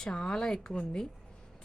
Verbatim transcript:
చాలా ఎక్కువ ఉంది.